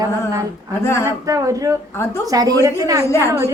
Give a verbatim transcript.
അങ്ങനത്തെ ഒരു ശരീരത്തിന്